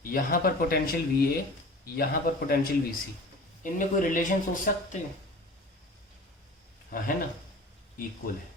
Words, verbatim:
यहाँ पर potential V A, यहाँ पर पोटेंशियल वी सी, इनमें कोई रिलेशन सोच सकते हैं? हाँ है ना, इक्वल है।